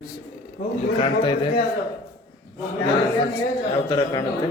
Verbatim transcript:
ಇಲ್ಲಿ ಕಾಣ್ತಾ ಇದೆ ಯಾವ ತರ ಕಾಣುತ್ತೆ